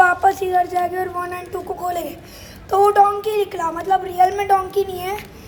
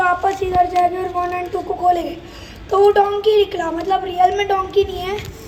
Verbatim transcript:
वापस इधर जाएंगे और वन एंड टू को खोलेंगे तो वो डोंकी निकला, मतलब रियल में डोंकी नहीं है,